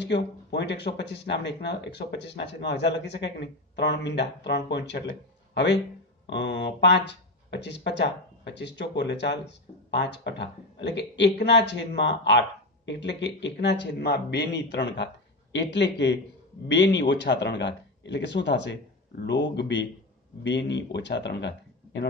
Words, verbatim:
કેવું પોઈન્ટ એકસો પચીસ ને આપણે એકના એકસો પચીસ ના છેદમાં હજાર લખી શકાય કે નહીં? ત્રણ મીંડા ત્રણ પોઈન્ટ છે એટલે. હવે પાંચ પચીસ પચાસ પચીસ ચોકો એટલે ચાલીસ પાંચ અઠા એટલે કે એકના છેદમાં આઠ એટલે કે એકના છેદમાં બે ની ત્રણ ઘાત એટલે કે બે ની ઓછા ત્રણ ઘાત એટલે કે શું થશે? લોગ બે બે ની ઓછા ત્રણ ઘાત. એનો